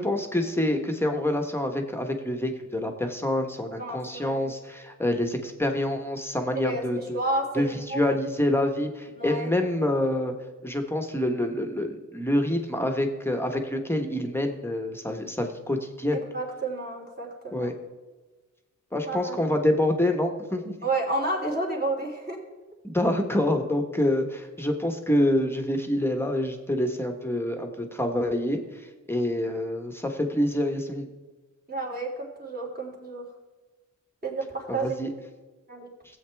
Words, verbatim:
pense que c'est que c'est en relation avec avec le vécu de la personne, son inconscience, heu, les expériences, sa manière de de de visualiser la vie et même, heu, je pense le le le le le rythme avec, heu, avec lequel il mène, heu, sa v sa vie quotidienne. Ouais. Bah, je pense qu'on va déborder, non? D'accord, donc heu, je pense que je vais filer là et je te laisser un peu un peu travailler et heu, ça fait plaisir, Yasmine. Ah, vas-y.